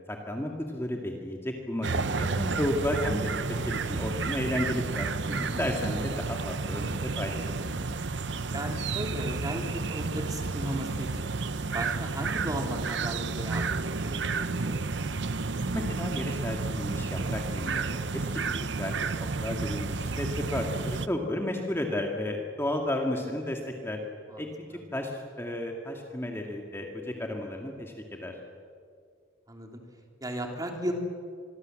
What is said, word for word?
Saklanma kutuları ve yiyecek bulma kampları çoğunlukla hem de çocuklar için oldukça eğlenceli kılar. İstersen de daha fazla ölçüde faydalı olur. Yani şöyle, özellikle çocukları sıkılmaması için başka hangi doğal materyaller veya aktiviteler önerebiliriz? Mesela yere serpilmiş yaprak nemleri, eski çocuklar ve toplar bölünmüş destek parçaları tavukları meşgul eder ve doğal davranışlarını destekler. Ek Mantıklı. küçük taş, e, taş kümeleri ve böcek aramalarını teşvik eder. Anladım. Ya yaprak yıl